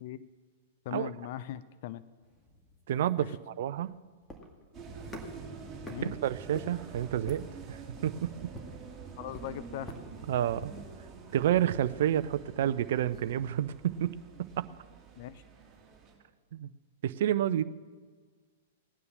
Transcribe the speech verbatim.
إيه؟ تمام، أول حاجة معاك تمام. تنظف المروحة، تكسر الشاشة عشان أنت زهقت. خلاص بقى جبت آخر. اه، تغير الخلفية، تحط تلج كده يمكن يبرد. ماشي. تشتري ماوس جديد.